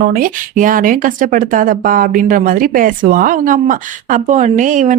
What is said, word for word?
யாரையும் கஷ்டப்படுத்தாதப்பா அப்படின்ற மாதிரி பேசுவான் அவங்க அம்மா. அப்போ உடனே இவன்